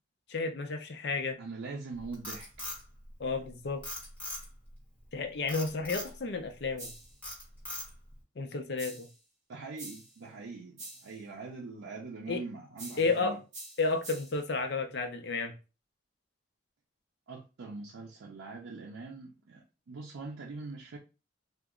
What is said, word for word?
شاهد ما شافش حاجه. انا لازم اموت ضحك. اه بالظبط. يعني مسرحيات احسن من افلامه ومسلسلاته. ده حقيقي ده حقيقي حقيقي. عادل عادل امام ايه عنده ايه, أ... ايه اكتر مسلسل عجبك لعادل امام؟ اكتر مسلسل لعادل امام، بص هو انا تقريبا مش فاكر